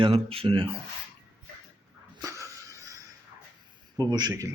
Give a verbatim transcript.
yanıp sönüyor. Bu bu şekilde.